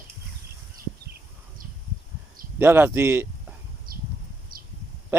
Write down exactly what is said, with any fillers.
เดี๋ยวก็สิไป